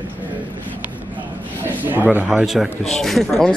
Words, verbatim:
We're about to hijack this shit.